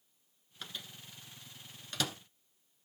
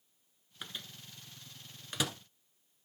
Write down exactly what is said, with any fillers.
(no speech)